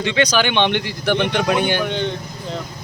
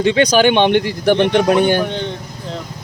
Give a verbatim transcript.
ਰੁਪਏ ਸਾਰੇ ਮਾਮਲੇ ਦੀ ਜਿੱਦਾਂ ਬੰਤਰ ਬਣੀ ਹੈ